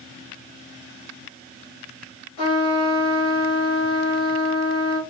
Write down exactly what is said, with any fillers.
(no speech)